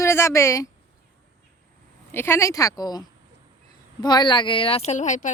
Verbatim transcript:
দূরে যাবে, এখানেই থাকো। ভয় লাগে রাসেল ভাইপার